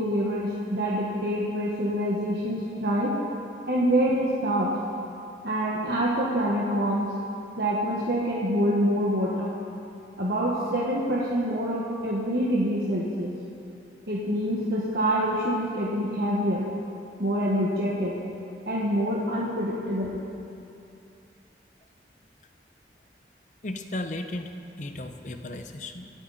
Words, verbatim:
universe that dictate where civilizations thrive and where they starve. And as the planet warms, the atmosphere can hold more water, about seven percent more of every degree Celsius. It means the sky ocean is getting heavier, more energetic, and more unpredictable. It's the latent heat of vaporization.